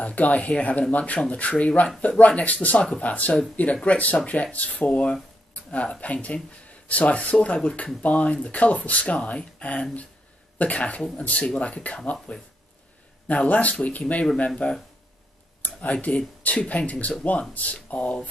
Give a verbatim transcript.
a guy here having a munch on the tree, right, but right next to the cycle path. So, you know, great subjects for uh, painting. So I thought I would combine the colourful sky and the cattle and see what I could come up with. Now, last week, you may remember, I did two paintings at once of